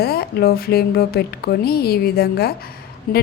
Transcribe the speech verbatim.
లో ఫ్లేమ్లో పెట్టుకొని ఈ విధంగా అంటే